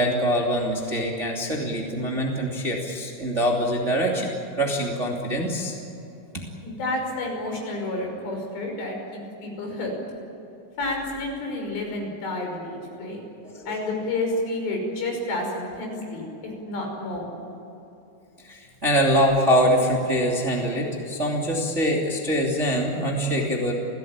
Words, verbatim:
Call one mistake and suddenly the momentum shifts in the opposite direction, crushing confidence. That's the emotional roller coaster that keeps people hooked. Fans literally live and die with each play, and the players feel it just as intensely, if not more. And I love how different players handle it. Some just say stay zen, unshakable,